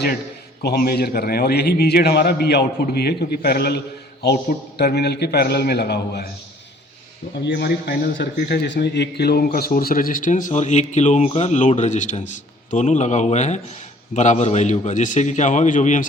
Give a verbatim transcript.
Z को हम major कर रहे हैं और यही वी जेड हमारा बी आउटपुट भी है क्योंकि पैरेलल आउटपुट टर्मिनल के पैरेलल में लगा हुआ है। तो अब ये हमारी फाइनल सर्किट है जिसमें एक किलो ओम का सोर्स रेजिस्टेंस और एक किलो ओम का लोड रेजिस्टेंस दोनों लगा हुआ है बराबर वैल्यू का, जिससे कि क्या हुआ कि जो भी हम